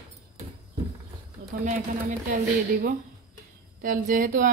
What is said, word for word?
প্রথমে এখানে আমি তেল দিয়ে দিব। তেল যেহেতু